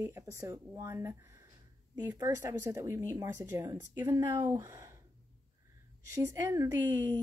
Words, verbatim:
Episode one, the first episode that we meet Martha Jones. Even though she's in the